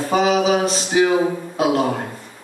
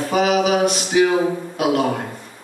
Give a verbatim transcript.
Father still alive.